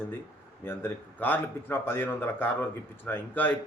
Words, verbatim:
మీ అందరికి కార్లు ఇప్పించిన పదిహేను వందల కార్ల వరకు ఇప్పించిన ఇంకా